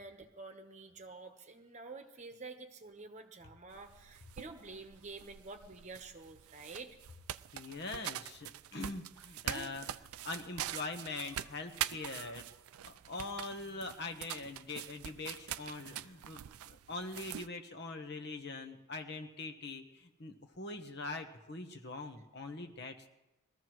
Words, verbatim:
and economy, jobs, and now it feels like it's only about drama, you know, blame game and what media shows, right? Yes, uh, unemployment, healthcare, all ide- de- debates on only debates on religion, identity, n- who is right, who is wrong, only that.